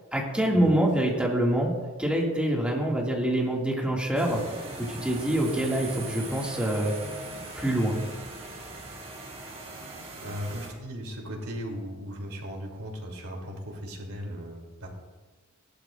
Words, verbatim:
À quel moment véritablement, quel a été vraiment, on va dire, l'élément déclencheur où tu t'es dit: «OK, là, il faut que je pense, heu, plus loin»? Heu, comme je t'ai dit, il y a eu ce côté où où je me suis rendu compte, heu, sur un plan professionnel, heu, bah